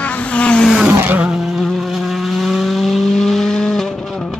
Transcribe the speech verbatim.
(no speech)